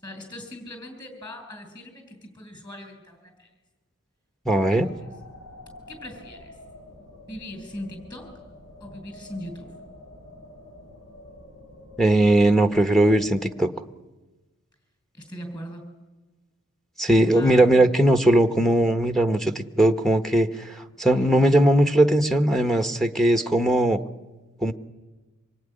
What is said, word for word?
O sea, esto simplemente va a decirme qué tipo de usuario de Internet eres. A ver. Entonces, ¿qué prefieres? ¿Vivir sin TikTok o vivir sin YouTube? Eh, no, prefiero vivir sin TikTok. Estoy de acuerdo. Sí, O sea, mira, mira que no suelo como mirar mucho TikTok, como que, o sea, no me llama mucho la atención. Además, sé que es como, como